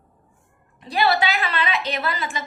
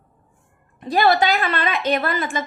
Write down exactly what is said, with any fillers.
ये होता है हमारा ए वन, मतलब